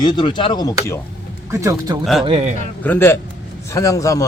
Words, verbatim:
얘들을 자르고 먹지요. 그쵸, 그쵸, 그쵸. 예, 예. 그런데 산양삼은